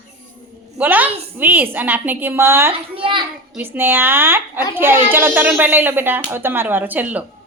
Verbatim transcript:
બોલો વીસ અને આઠની કિંમત વીસ ને આઠ અઠ્યાવીસ. ચલો તરુણભાઈ લઈ લો બેટા, હવે તમારો વારો છેલ્લો.